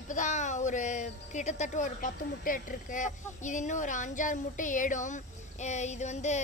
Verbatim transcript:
இப்போதான் ஒரு கிட்டத்தட்ட ஒரு பத்து முட்டை இட்டிருக்கு. இது இன்னும் ஒரு அஞ்சாறு முட்டை ஏடும். இது வந்து